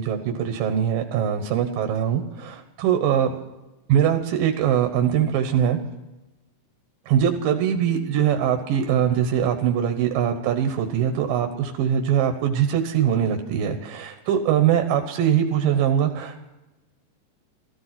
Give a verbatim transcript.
जो आपकी परेशानी है अ, समझ पा रहा हूँ। तो अ, मेरा आपसे एक अ, अंतिम प्रश्न है। जब कभी भी जो है आपकी अ, जैसे आपने बोला कि अ, तारीफ़ होती है तो आप उसको जो है जो है आपको झिझक सी होने लगती है। तो अ, मैं आपसे यही पूछना चाहूँगा